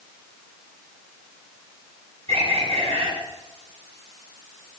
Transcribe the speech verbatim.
(no speech)